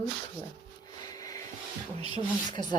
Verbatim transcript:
Ой, що вам сказати?